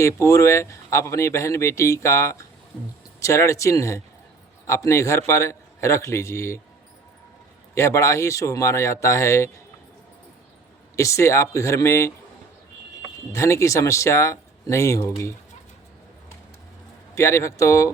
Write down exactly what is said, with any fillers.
पूर्व आप अपनी बहन बेटी का चरण चिन्ह अपने घर पर रख लीजिए। यह बड़ा ही शुभ माना जाता है। इससे आपके घर में धन की समस्या नहीं होगी। प्यारे भक्तों,